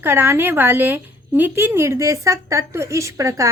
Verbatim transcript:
कराने वाले नीति निर्देशक तत्व इस प्रकार